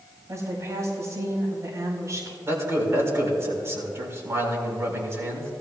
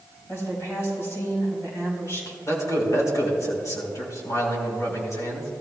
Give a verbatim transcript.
as I pass the scene of the ambush. That's good, that's good, said the senator, smiling and rubbing his hands.